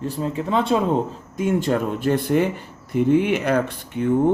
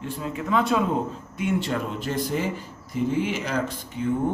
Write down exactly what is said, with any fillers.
जिसमें कितना चर हो, तीन चर हो, जैसे थ्री एक्स क्यूब